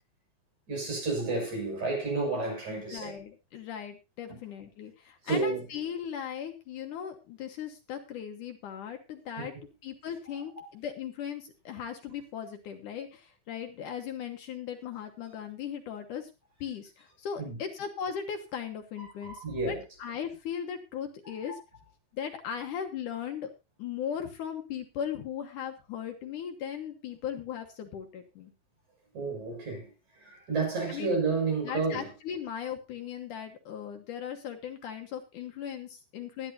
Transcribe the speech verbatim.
Your sister's there for you, right? You know what I'm trying to say. Right, right, definitely. And I So, feel like, you know, this is the crazy part that mhm, people think the influence has to be positive, like, right? As you mentioned, that Mahatma Gandhi, he taught us peace. So mhm, it's a positive kind of influence. But yes. I feel the truth is that I have learned more from people who have hurt me than people who have supported me. Oh, okay. That's I actually a mean, learning that's curve. actually my opinion that uh, there are certain kinds of influence influence